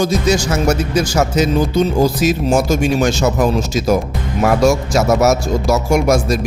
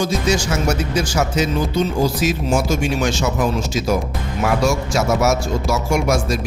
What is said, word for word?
নদীতে সাংবাদিকদের সাথে নতুন ওসির মতবিনিময় সভা অনুষ্ঠিত। মাদক, চাঁদাবাজ ও দখলবাজদের